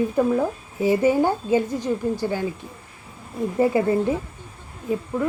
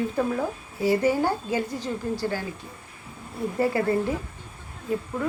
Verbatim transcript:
జీవితంలో ఏదైనా గెలిచి చూపించడానికి ఇంతే కదండి. ఎప్పుడు